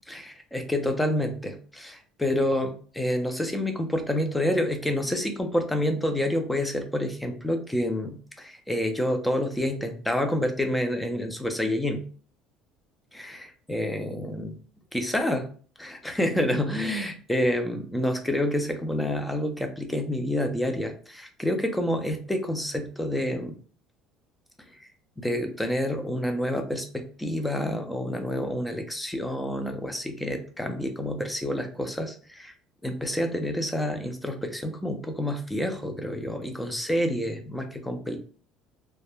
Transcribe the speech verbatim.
Es que totalmente. Pero eh, no sé si en mi comportamiento diario, es que no sé si comportamiento diario puede ser, por ejemplo, que mm, eh, yo todos los días intentaba convertirme en, en- en Super Saiyajin. Eh, Quizá, pero eh, no creo que sea como una- algo que aplique en mi vida diaria. Creo que como este concepto de de tener una nueva perspectiva o una nueva, una lección, algo así que cambie cómo percibo las cosas, empecé a tener esa introspección como un poco más viejo, creo yo, y con series más que con películas.